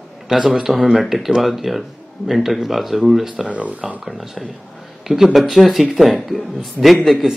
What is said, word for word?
मैं समझता हूँ हमें मैट्रिक के बाद या इंटर के बाद जरूर इस तरह का कोई काम करना चाहिए, क्योंकि बच्चे सीखते हैं, देख देख के